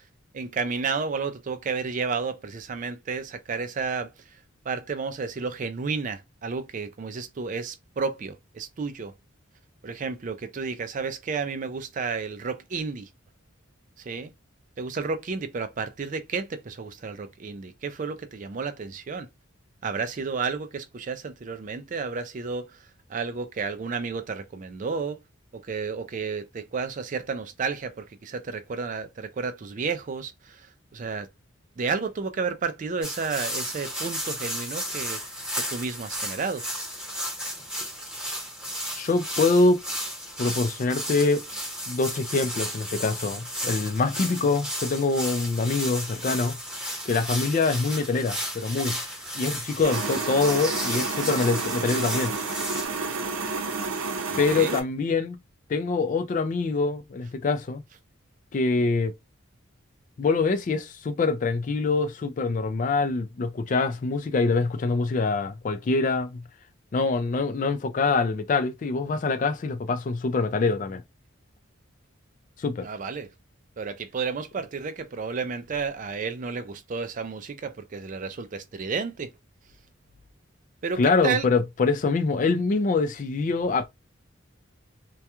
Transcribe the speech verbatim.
encaminado o algo te tuvo que haber llevado a precisamente sacar esa parte, vamos a decirlo, genuina, algo que, como dices tú, es propio, es tuyo. Por ejemplo, que tú digas, ¿sabes qué? A mí me gusta el rock indie, ¿sí? Te gusta el rock indie, pero ¿a partir de qué te empezó a gustar el rock indie? ¿Qué fue lo que te llamó la atención? ¿Habrá sido algo que escuchaste anteriormente? ¿Habrá sido algo que algún amigo te recomendó? ¿O que, o que te causa cierta nostalgia porque quizá te recuerda, te recuerda a tus viejos? O sea, de algo tuvo que haber partido esa, ese punto genuino que, que tú mismo has generado. Yo puedo proporcionarte dos ejemplos en este caso. El más típico, yo tengo un amigo cercano que la familia es muy metalera, pero muy. Y es un chico de todo y es súper metalero también. Pero también tengo otro amigo, en este caso, que vos lo ves y es súper tranquilo, súper normal. Lo escuchás música y lo ves escuchando música cualquiera, no, no, no enfocada al metal, ¿viste? Y vos vas a la casa y los papás son súper metaleros también. Súper. Ah, vale. Pero aquí podremos partir de que probablemente a él no le gustó esa música porque le resulta estridente. Pero ¿qué Claro, tal? pero por eso mismo, él mismo decidió a-